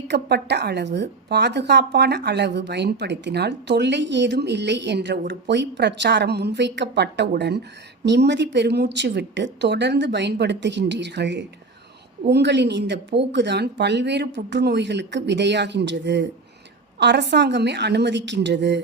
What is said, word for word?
நிர்ணயிக்கப்பட்ட அளவு பாதுகாப்பான அளவு பயன்படுத்தினால் தொல்லை ஏதும் இல்லை என்ற ஒரு பொய் பிரச்சாரம் முன்வைக்கப்பட்டவுடன் நிம்மதி பெருமூச்சு விட்டு தொடர்ந்து பயன்படுத்துகின்றீர்கள். உங்களின் இந்த போக்குதான் பல்வேறு புற்றுநோய்களுக்கு விதையாகின்றது. அரசாங்கமே அனுமதிக்கின்றது.